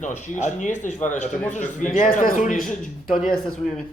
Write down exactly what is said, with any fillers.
Jeśli a... nie jesteś w areszcie, możesz zwiększyć. Nie jesteś uliczny, to nie jesteś